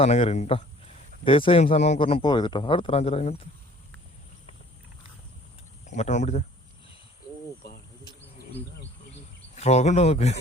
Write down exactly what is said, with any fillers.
സാധനം കയറി കേട്ടോ. ഇതേ സെയിം സാധനം നമുക്ക് ഒരെണ്ണം പോയത് കേട്ടോ. അടുത്ത അഞ്ചര അതിനടുത്ത് മറ്റൊന്ന് പിടിച്ച ഫ്രോഗ് ഉണ്ടോ നോക്ക്.